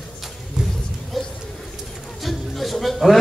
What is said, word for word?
好嘞。